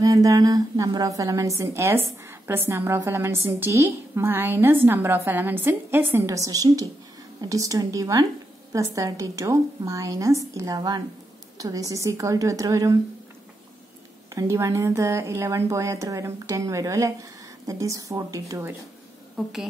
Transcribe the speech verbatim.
number of elements in S plus number of elements in T minus number of elements in S intersection T. That is twenty-one plus thirty-two minus eleven. So this is equal to twenty-one in the eleven boy ten. That is forty-two. Okay.